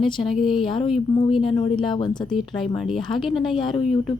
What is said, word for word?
ಚೆನ್ನಾಗಿದೆ. ಯಾರು ಈ ಮೂವಿನ ನೋಡಿಲ್ಲ ಒಂದ್ಸತಿ ಟ್ರೈ ಮಾಡಿ. ಹಾಗೆ ನನ್ನ ಯಾರು ಯೂಟ್ಯೂಬ್